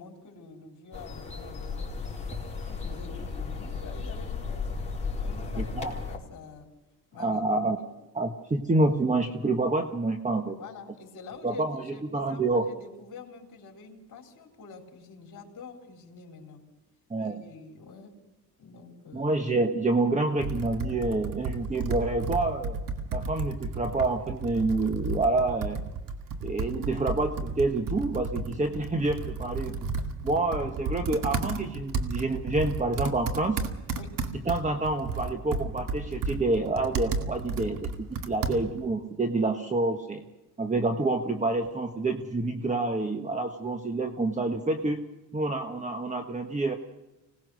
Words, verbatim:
montre que le, le vieux a effectivement, tu manges, tu peux le papa, tu ne manges pas en fait. Voilà, et c'est là où papa mangeait tout dans dehors. J'ai découvert même que j'avais une passion pour la cuisine. J'adore cuisiner maintenant. Ouais. Et, ouais, donc, euh... Moi, j'ai mon grand frère qui m'a dit euh, un jour qu'il boirait quoi, euh, ta femme ne te fera pas, en fait, euh, euh, voilà, euh, et ne te fera pas tout tel et tout, parce que tu sais très bien préparer et tout. Moi, euh, c'est vrai qu'avant que je, je ne vienne, par exemple, en France, de temps en temps, on, à l'époque, on partait chercher des, ah, des, des, des, des petites labels et tout, on faisait de la sauce, et avec, en tout cas, on préparait ça, on faisait du riz gras, et voilà, souvent on s'élève comme ça. Le fait que nous, on a, on a, on a grandi